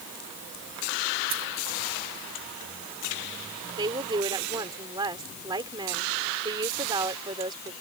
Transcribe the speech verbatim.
They will do it at once unless, like men, they use the ballot for those